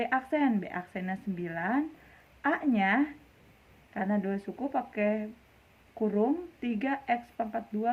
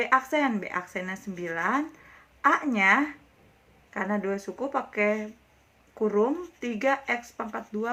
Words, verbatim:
B aksen, B aksennya sembilan. A-nya karena dua suku pakai kurung tiga X pangkat dua